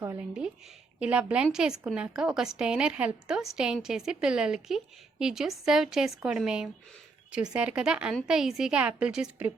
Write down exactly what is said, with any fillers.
చేసుకోవాలండి. ఇలా బ్లెండ్ చేసుకున్నాక ఒక స్టెయినర్ హెల్ప్తో స్టెయిన్ చేసి పిల్లలకి ఈ జ్యూస్ సర్వ్ చేసుకోవడమే. చూసారు కదా, అంత ఈజీగా యాపిల్ జ్యూస్ ప్రిపేర్